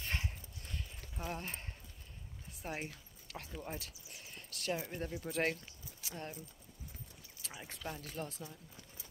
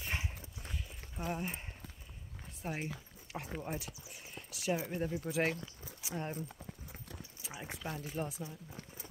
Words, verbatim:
Uh, so I thought I'd share it with everybody. Um, I expanded last night.